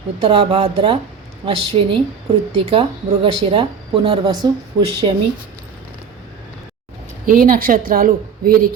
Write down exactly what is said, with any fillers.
ఉత్తరాభాద్ర, అశ్విని, కృత్తిక, మృగశిర, పునర్వసు, పుష్యమి ఈ నక్షత్రాలు వీరికి